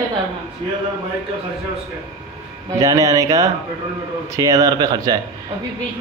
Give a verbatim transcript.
छह हजार बाइक का खर्चा उसका, जाने आने का छह हजार रुपये खर्चा है। अभी बीच